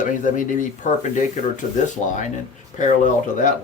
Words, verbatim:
That means they need to be perpendicular to this line and parallel to that